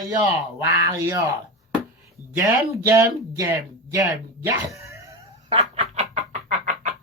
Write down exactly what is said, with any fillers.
var ya, var ya. Gem, gem, gem, gem, gem.